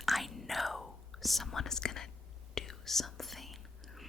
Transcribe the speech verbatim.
I know someone is gonna do something